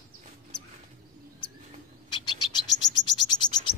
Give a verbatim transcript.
(no speech)